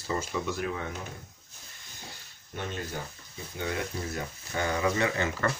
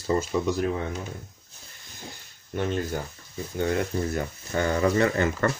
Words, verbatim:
Потому что обозреваю, но, но нельзя. Говорят, нельзя. Размер М-ка.